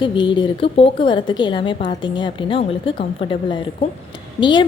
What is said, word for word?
வீடு இருக்குது. போக்குவரத்துக்கு எல்லாமே பார்த்தீங்க அப்படின்னா உங்களுக்கு கம்ஃபர்டபுளாக இருக்கும். நியர்